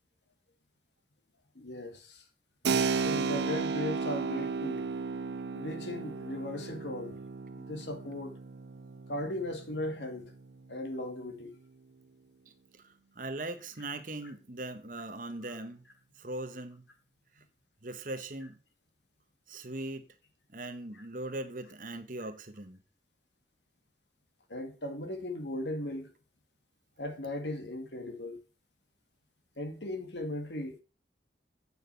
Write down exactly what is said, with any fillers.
Yes, intelligent waves are made to rich in resveratrol. They support cardiovascular health and longevity. I like snacking them uh, on them, frozen, refreshing, sweet, and loaded with antioxidant. And turmeric in golden milk at night is incredible. Anti-inflammatory